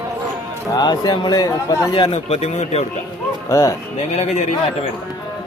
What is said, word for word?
Last നമ്മള് മുപ്പത്തഞ്ച് കാരണം മുപ്പത്തിമൂന്ന് കിട്ടിയ കൊടുക്കാം. അതെ, എന്തെങ്കിലുമൊക്കെ ചെറിയ മാറ്റം വരുത്താം.